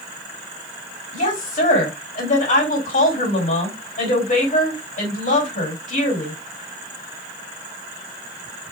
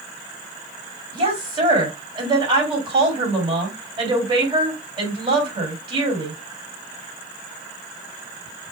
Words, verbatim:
Yes, sir, and that I will call her mamma, and obey her, and love her dearly.